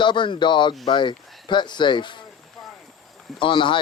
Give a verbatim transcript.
Stubborn Dog by Pet Safe on the high